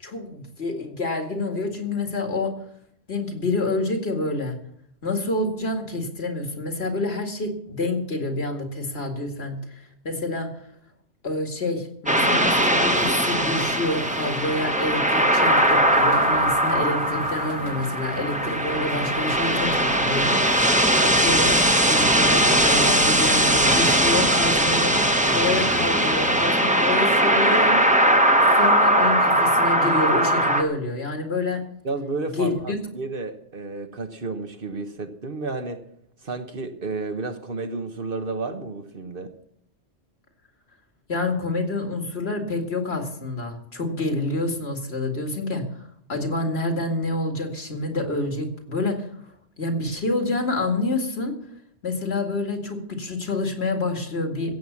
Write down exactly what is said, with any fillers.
çok ge- gergin oluyor. Çünkü mesela o, diyelim ki biri ölecek ya böyle. Nasıl olacağını kestiremiyorsun. Mesela böyle her şey denk geliyor bir anda tesadüfen. Mesela e, şey mesela birisi düşüyor kabloya, elektrik çarpıyor ama aslında elektrikten ölmüyor mesela. Elektrik böyle başka bir şeyden çarpıyor. Atıyorum biri düşüyor, havaya kalkıyor, havaya fırlıyor. Sonra onun kafasına giriyor, o şekilde ölüyor. Yani böyle Yalnız böyle gerilim. fantastiğe de e, kaçıyormuş gibi hissettim ve hani sanki e, biraz komedi unsurları da var mı bu filmde? Yani komedi unsurları pek yok aslında. Çok geriliyorsun o sırada. Diyorsun ki acaba nereden ne olacak, şimdi de ölecek. Böyle yani bir şey olacağını anlıyorsun. Mesela böyle çok güçlü çalışmaya başlıyor bir